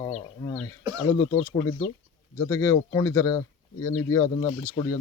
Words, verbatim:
ಅಳಲು ತೋರಿಸ್ಕೊಂಡಿದ್ದು, ಜೊತೆಗೆ ಒಪ್ಕೊಂಡಿದ್ದಾರೆ ಏನಿದೆಯೋ ಅದನ್ನು ಬಿಡಿಸ್ಕೊಡಿ.